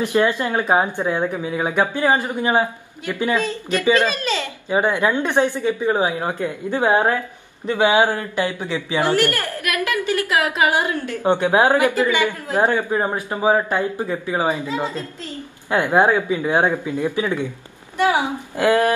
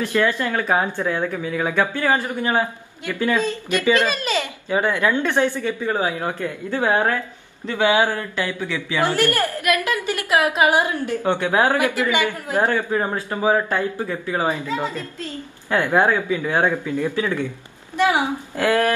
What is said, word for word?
ശേഷം ഞങ്ങൾ കാണിച്ചത് ഏതൊക്കെ മീനുകളെ. ഗപ്പിനെ കാണിച്ചു കൊടുക്കും ഞങ്ങളെ. ഗപ്പിനെ ഗപ്പിയുടെ എവിടെ രണ്ട് സൈസ് ഗപ്പികൾ വാങ്ങി. ഓക്കെ, ഇത് വേറെ ഇത് വേറൊരു ടൈപ്പ് ഗപ്പിയാണ്. ഓക്കെ, വേറൊരു ഗപ്പിയുണ്ട് വേറെ ഗപ്പിയുണ്ട് നമ്മൾ ഇഷ്ടംപോലെ ടൈപ്പ് ഗപ്പികൾ വാങ്ങിയിട്ടുണ്ട്. ഓക്കെ, അതെ വേറെ ഗപ്പിയുണ്ട് വേറെ ഗപ്പിയുണ്ട് ഗപ്പിനെടുക്ക്.